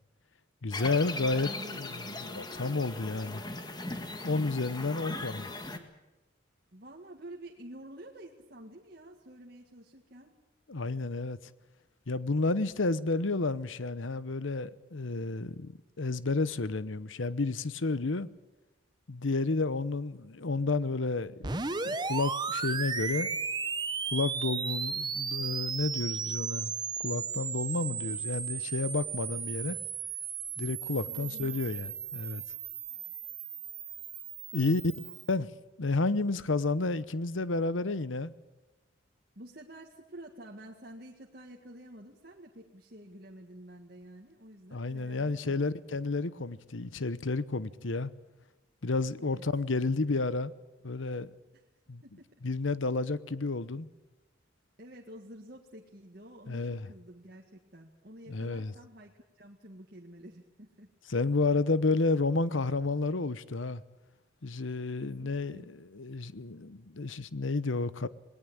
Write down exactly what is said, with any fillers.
Güzel, gayet tam oldu yani. on üzerinden on puan. Vallahi böyle bir yoruluyor da insan değil mi ya söylemeye çalışırken? Aynen, evet. Ya bunları işte ezberliyorlarmış yani. Ha böyle e, ezbere söyleniyormuş. Yani birisi söylüyor, diğeri de onun ondan öyle kulak şeyine göre kulak dolgun e, ne diyoruz biz ona? Kulaktan dolma mı diyoruz? Yani şeye bakmadan bir yere direkt kulaktan söylüyor yani. Evet. İyi, iyi. E, hangimiz kazandı? İkimiz de berabere yine. Bu sefer sıfır hata. Ben sende hiç hata yakalayamadım. Sen de pek bir şeye gülemedin bende yani. O yüzden Aynen, yani şeyler kendileri komikti, içerikleri komikti ya. Biraz ortam gerildi bir ara. Böyle birine dalacak gibi oldun. evet o zırzop zekiydi o. Ona çok Ee, kızdım gerçekten. Onu evet. yakalarsam haykıracağım tüm bu kelimeleri. Sen bu arada böyle roman kahramanları oluştu ha. J- ne j- j- neydi o?